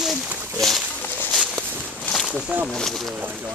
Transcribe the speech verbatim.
Yeah. The sound had a video line going.